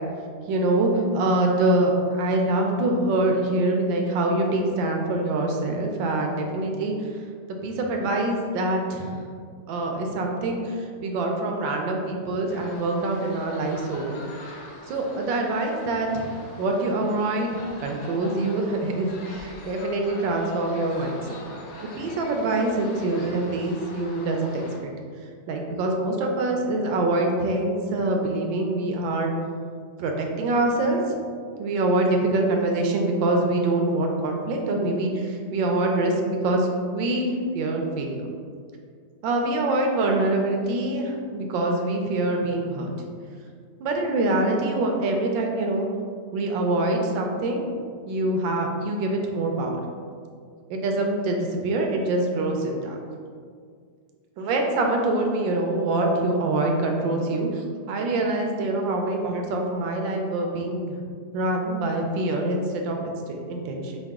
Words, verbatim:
You know, uh, the I love to hear hear like how you take stand for yourself, and definitely the piece of advice that uh, is something we got from random peoples and worked out in our life solely. So uh, the advice that what you avoid controls you is definitely transform your mindset. The piece of advice hits you in a place you doesn't expect. Like because most of us is avoid things uh, believing we are protecting ourselves. We avoid difficult conversation because we don't want conflict, or maybe we avoid risk because we fear failure. Uh, we avoid vulnerability because we fear being hurt. But in reality, wha- every time you know we avoid something, you have you give it more power. It doesn't di- disappear; it just grows in dark. When someone told me, you know, what you avoid controls you, I realized, you know, how many parts of my life were being run by fear instead of inst- intention.